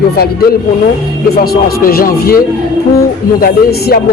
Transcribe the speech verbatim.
de valider pour nous de façon à ce que janvier pour nous garder si